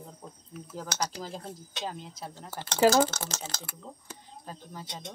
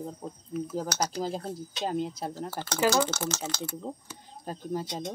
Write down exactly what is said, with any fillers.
এবার আবার কাকিমা যখন দিচ্ছে আমি আর চালবো না, কাকিমা প্রথম চালতে দেবো। কাকিমা চালো।